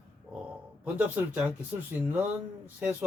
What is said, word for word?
어, 번잡스럽지 않게 쓸 수 있는 세수